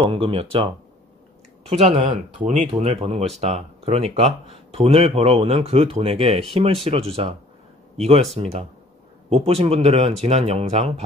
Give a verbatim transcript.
원금이었죠. 투자는 돈이 돈을 버는 것이다. 그러니까 돈을 벌어오는 그 돈에게 힘을 실어주자. 이거였습니다. 못 보신 분들은 지난 영상